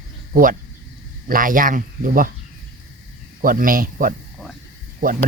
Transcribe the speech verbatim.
กวดหลายอย่างอยู่บ่กวดแม่กวดกวด